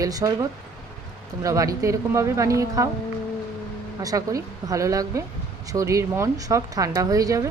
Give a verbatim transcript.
তেল শরবত তোমরা বাড়িতে এরকমভাবে বানিয়ে খাও, আশা করি ভালো লাগবে। শরীর মন সব ঠান্ডা হয়ে যাবে।